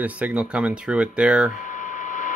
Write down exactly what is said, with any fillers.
The signal coming through it there.